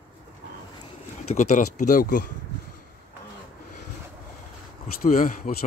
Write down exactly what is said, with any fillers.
Tylko teraz pudełko kosztuje,